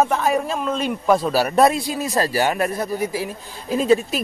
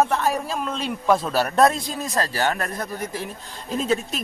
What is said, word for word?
Mata airnya melimpah saudara. Dari sini saja, dari satu titik ini, ini jadi tiga.